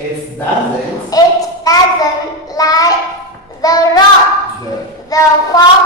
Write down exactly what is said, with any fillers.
It doesn't. It doesn't like the rock. The, the